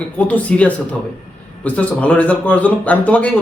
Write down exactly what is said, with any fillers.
কত সিরিয়াস হতে হবে, বুঝতে পারছো? ভালো রেজাল্ট করার জন্য আমি তোমাকেই